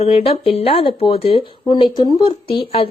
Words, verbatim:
அவர்களிடம் இல்லாத போது உன்னை துன்புறுத்தி